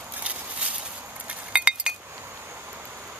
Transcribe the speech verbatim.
(no speech)